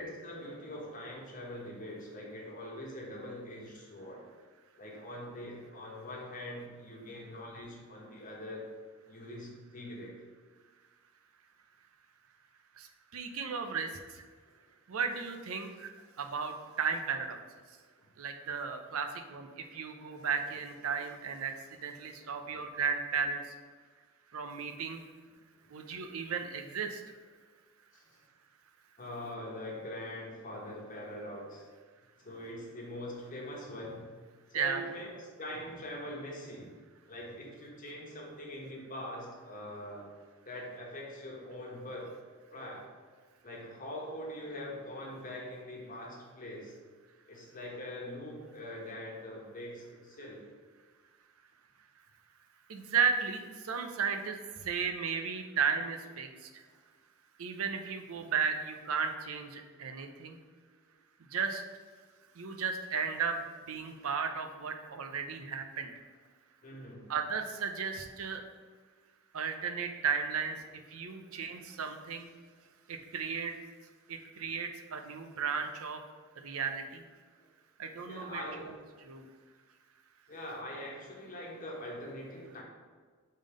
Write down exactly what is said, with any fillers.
That's the beauty of time travel debates. Like it always a double-edged sword. Like on the on one hand you gain knowledge, on the other you risk regret. Speaking of risks, what do you think about time paradoxes? Like the classic one, if you go back in time and accidentally stop your grandparents from meeting, would you even exist? Uh, the grandfather paradox. So it's the most famous one. So it Yeah, makes time travel messy. Like if you change something in the past, uh, that affects your own birth, right? Like how could you have gone back in the past place? It's like a loop uh, that uh, breaks itself. exactly. Some scientists say maybe time is fixed. Even if you go back, you can't change anything. Just you just end up being part of what already happened. Mhm. Others suggest uh, alternate timelines. If you change something, it creates it creates a new branch of reality. I don't know Yeah, which I one is true. yeah, I actually like the alternative